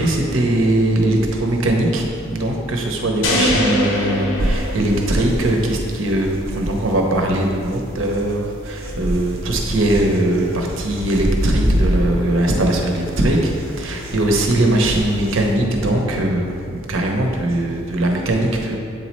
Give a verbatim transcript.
C'était l'électromécanique, donc que ce soit des machines électriques, qui, qui, donc on va parler de moteur, euh, tout ce qui est euh, partie électrique de l'installation électrique, et aussi les machines mécaniques, donc euh, carrément de, de la mécanique